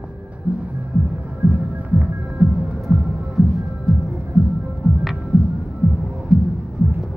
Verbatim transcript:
(no speech)